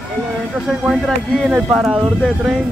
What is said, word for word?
El evento se encuentra aquí en el parador de tren